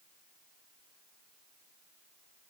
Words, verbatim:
(no speech)